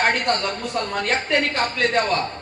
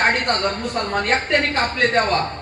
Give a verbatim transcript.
अडीच हजार मुसलमान एकट्याने कापले तेव्हा